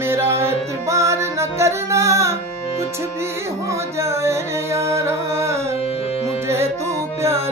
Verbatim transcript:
मेरा एतबार न करना कुछ भी हो जाए यारा, मुझे तू प्यार